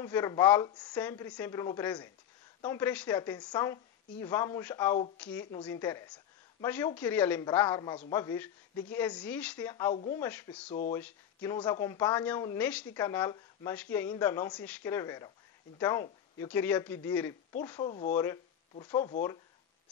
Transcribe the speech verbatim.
verbal sempre, sempre no presente. Então preste atenção e vamos ao que nos interessa. Mas eu queria lembrar, mais uma vez, de que existem algumas pessoas que nos acompanham neste canal, mas que ainda não se inscreveram. Então, eu queria pedir, por favor, por favor,